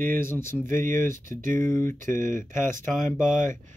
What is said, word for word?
ideas on some videos to do to pass time by.